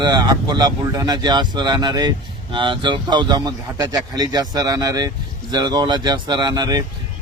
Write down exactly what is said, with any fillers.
अकोला बुलढाणा जास्त राहणार आहे, जळगाव जामोद घाटाच्या खाली जास्त राहणार आहे, जळगावला जास्त राहणार आहे.